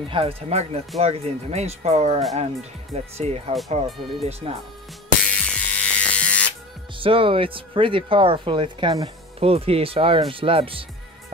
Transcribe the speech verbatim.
It has the magnet plugged into mains power, and let's see how powerful it is now. So it's pretty powerful. It can pull these iron slabs